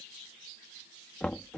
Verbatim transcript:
(no speech)